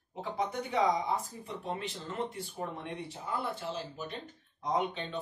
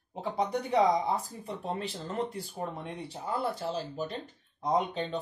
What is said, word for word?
ఒక పద్ధతిగా asking for permission అనుమతి తీసుకోవడం అనేది చాలా చాలా ఇంపార్టెంట్ ఆల్ కైండ్ ఆఫ్